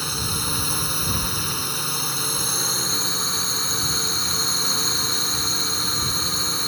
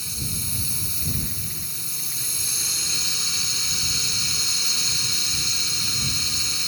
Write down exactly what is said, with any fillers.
(no speech)